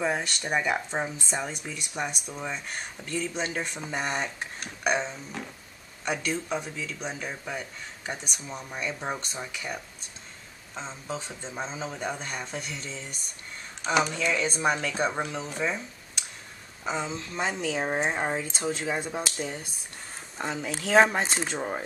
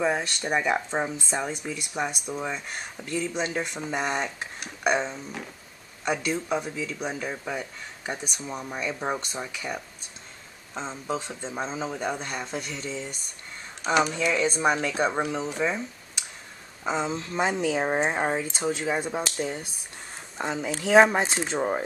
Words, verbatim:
brush that I got from Sally's Beauty Supply store, a beauty blender from MAC, um, a dupe of a beauty blender, but got this from Walmart. It broke, so I kept um, both of them. I don't know what the other half of it is. Um, here is my makeup remover. Um, my mirror, I already told you guys about this. Um, and here are my two drawers.